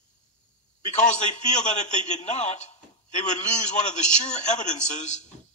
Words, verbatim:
because they feel that if they did not, they would lose one of the sure evidences